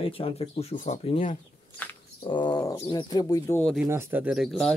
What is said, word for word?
Aici am trecut șufa prin ea. Ne trebuie două din astea de reglaj.